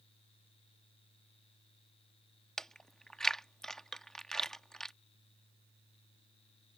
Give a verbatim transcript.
(no speech)